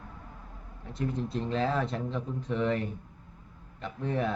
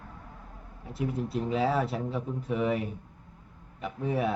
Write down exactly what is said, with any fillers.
ในชีวิตจริงๆแล้วฉันก็คุ้นเคยกับเมื่อ